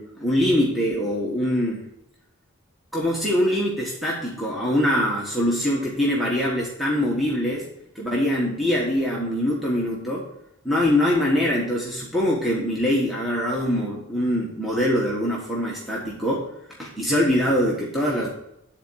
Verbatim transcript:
un límite o un, como si un límite estático a una solución que tiene variables tan movibles que varían día a día, minuto a minuto, no hay, no hay manera. Entonces supongo que Milei ha agarrado un, un modelo de alguna forma estático y se ha olvidado de que todas las